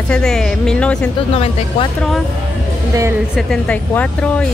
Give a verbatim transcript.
de mil novecientos noventa y cuatro, del setenta y cuatro y